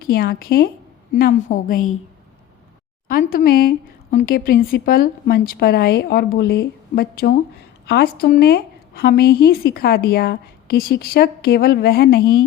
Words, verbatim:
की आंखें नम हो गईं। अंत में उनके प्रिंसिपल मंच पर आए और बोले, बच्चों, आज तुमने हमें ही सिखा दिया कि शिक्षक केवल वह नहीं